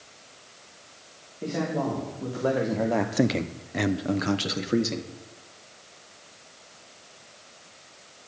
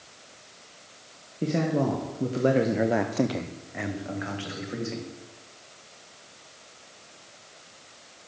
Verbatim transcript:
She sat long, with the letters in her lap, thinking, and unconsciously freezing.